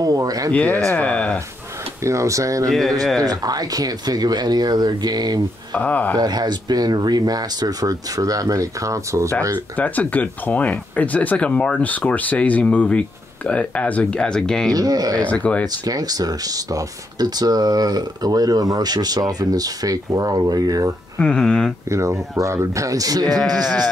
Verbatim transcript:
four and yeah. P S five. You know what I'm saying? I mean, yeah, there's, yeah. There's, I can't think of any other game ah. that has been remastered for for that many consoles. That's, right? That's a good point. It's it's like a Martin Scorsese movie uh, as a as a game. Yeah, basically, it's gangster stuff. It's a, a way to immerse yourself in this fake world where you're, mm-hmm. you know, robbing banks. Yeah.